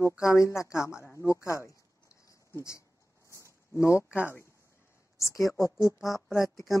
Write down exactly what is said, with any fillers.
No cabe en la cámara, no cabe. Mire, no cabe. Es que ocupa prácticamente